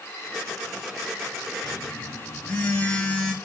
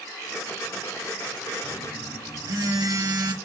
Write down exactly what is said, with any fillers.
(no speech)